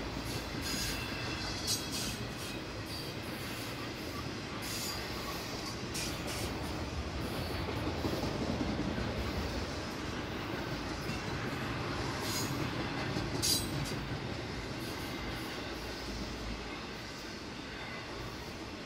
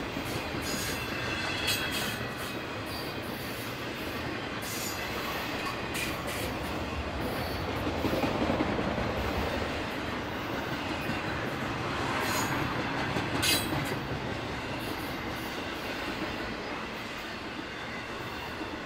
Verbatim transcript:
(no speech)